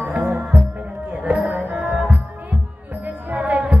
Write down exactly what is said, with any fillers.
ไม่รังเกียจแล้วใช่ไหมนี่หญิงจะเชื่อใจ